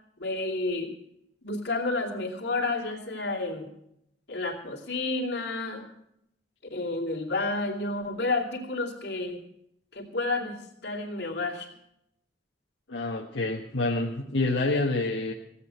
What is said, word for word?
eh, buscando las mejoras, ya sea en, en la cocina, en el baño, ver artículos que, que pueda necesitar en mi hogar. Ah, ok. Bueno, y el área de